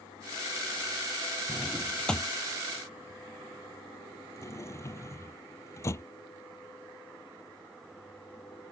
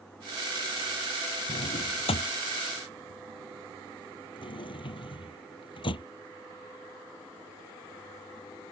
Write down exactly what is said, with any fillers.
(no speech)